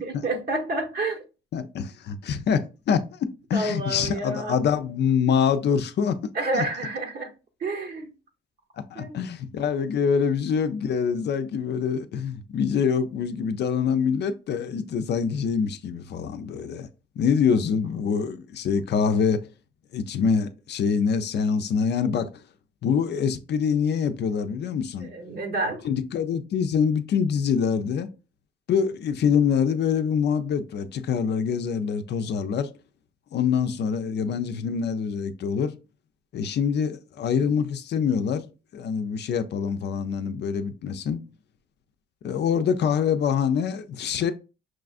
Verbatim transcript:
Allah'ım İşte ad- ya. adam mağdur. Yani böyle bir şey yok yani. Sanki böyle bir şey yokmuş gibi tanınan millet de işte sanki şeymiş gibi falan böyle. Ne diyorsun bu şey kahve içme şeyine, seansına? Yani bak, bu espriyi niye yapıyorlar biliyor musun? Neden? Dikkat ettiysen bütün dizilerde, bu filmlerde böyle bir muhabbet var. Çıkarlar, gezerler, tozarlar. Ondan sonra yabancı filmlerde özellikle olur. E şimdi ayrılmak istemiyorlar. Yani bir şey yapalım falan, hani böyle bitmesin. E orada kahve bahane şey